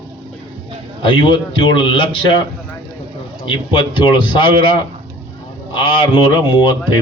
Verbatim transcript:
ಐವತ್ತೇಳು ಲಕ್ಷ ಇಪ್ಪತ್ತೇಳು ಸಾವಿರ ಆರುನೂರ ಮೂವತ್ತೈದು